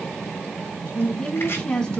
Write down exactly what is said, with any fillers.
Maybe he has